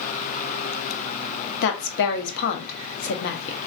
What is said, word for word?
"That's Barry's pond," said Matthew.